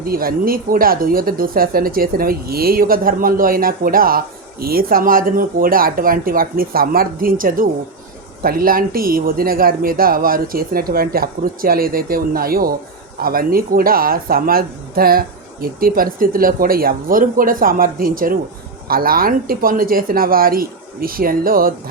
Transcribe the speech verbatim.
ఇవన్నీ కూడా దుర్యోధ దుశ్శాసన చేసినవి ఏ యుగ ధర్మంలో అయినా కూడా ఏ సమాజము కూడా అటువంటి వాటిని సమర్థించదు. తల్లిలాంటి వదిన గారి మీద వారు చేసినటువంటి అకృత్యాలు ఏదైతే ఉన్నాయో అవన్నీ కూడా సమర్థ ఎట్టి పరిస్థితుల్లో కూడా ఎవ్వరూ కూడా సమర్థించరు. అలాంటి పనులు చేసిన వారి విషయంలో